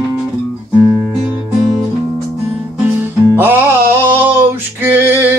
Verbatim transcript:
Aos que